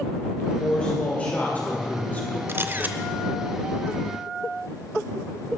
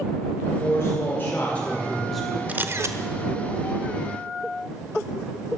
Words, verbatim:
Four small shots go through the screen.